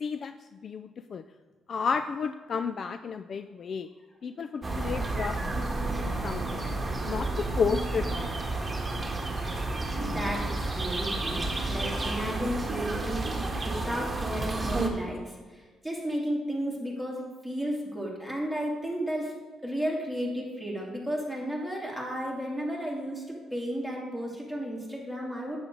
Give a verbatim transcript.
See, that's beautiful. Art would come back in a big way. People would create rough pieces someday, not to post it all. That is really deep. Like imagine creating without caring about likes, just making things because it feels good. And I think that's real creative freedom because whenever I whenever I used to paint and post it on Instagram, I would